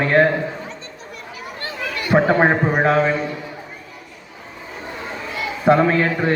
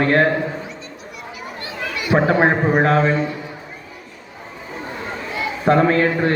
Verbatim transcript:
பட்டமளிப்பு விழாவில் தலைமையேற்று